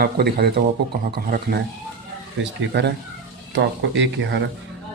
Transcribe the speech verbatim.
आपको दिखा देता हूँ आपको कहाँ कहाँ रखना है। तो स्पीकर है तो आपको एक यहाँ